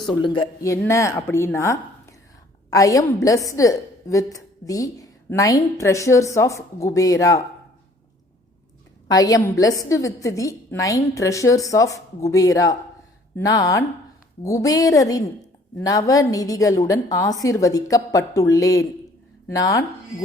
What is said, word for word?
சொல்லுங்க. என்ன அப்படின்னா, I am blessed with the nine treasures of Kubera. I am blessed with the nine treasures of Kubera. நான் குபேரரின் நவநிதிகளுடன் ஆசீர்வதிக்கப்பட்டுள்ளேன். நான்